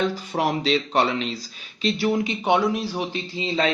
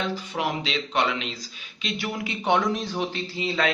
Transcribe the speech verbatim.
from their colonies, कि जो उनकी कॉलोनीज होती थी लाइक